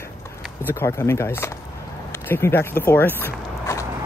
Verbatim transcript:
There's a car coming, guys. Take me back to the forest.